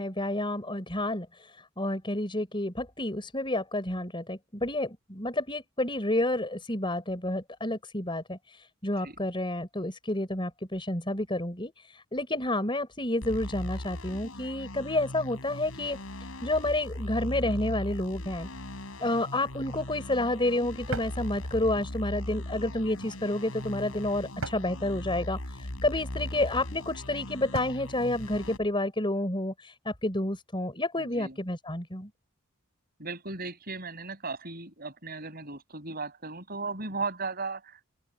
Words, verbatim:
व्यायाम और ध्यान और कह लीजिए कि भक्ति उसमें भी आपका ध्यान रहता है। बड़ी मतलब ये बड़ी रेयर सी बात है, बहुत अलग सी बात है जो आप जी। कर रहे हैं, तो इसके लिए तो मैं आपकी प्रशंसा भी करूँगी। लेकिन हाँ, मैं आपसे ये ज़रूर जानना चाहती हूँ कि कभी ऐसा होता है कि जो हमारे घर में रहने वाले लोग हैं, अ, आप उनको कोई सलाह दे रहे हो कि तुम ऐसा मत करो, आज तुम्हारा दिन अगर तुम ये चीज़ करोगे तो तुम्हारा दिन और अच्छा बेहतर हो जाएगा। कभी इस तरह के आपने कुछ तरीके बताए हैं, चाहे आप घर के परिवार के लोग हों, आपके दोस्त हों या कोई भी जी। आपके पहचान के हों? बिल्कुल, देखिए मैंने ना काफ़ी अपने अगर मैं दोस्तों की बात करूँ तो वो भी बहुत ज़्यादा